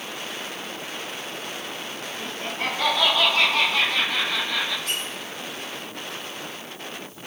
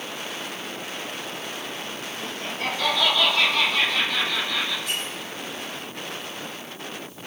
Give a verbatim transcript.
(no speech)